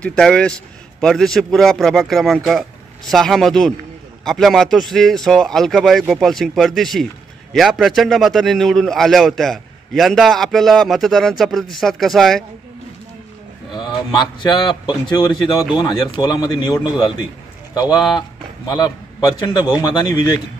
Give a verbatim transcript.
त्यावेळेस परदेशीपुरा प्रभाग क्रमांक सहा मधून आपल्या मातोश्री सौ अलकाबाई गोपालसिंग परदेशी या प्रचंड मताने निवडून आल्या होत्या। यंदा आपल्याला मतदारांचा प्रतिसाद कसा आहे? मागच्या पंचवर्षी जेव्हा दोन हजार सोळा मध्ये निवडणूक झाली तेव्हा मला प्रचंड बहुमताने विजय